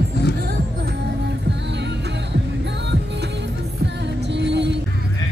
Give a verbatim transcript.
(no speech)